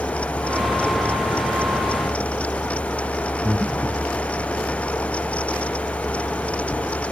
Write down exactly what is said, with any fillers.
(no speech)